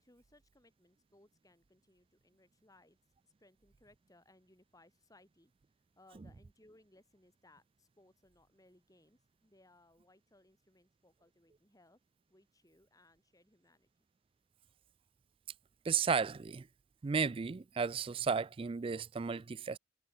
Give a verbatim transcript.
Through such commitments, sports can continue to enrich lives, strengthen character, and unify society. Uh, the enduring lesson is that sports are not merely games, they are vital instruments for cultivating health, virtue, and shared humanity. Precisely. Maybe as a society embrace the multifaceted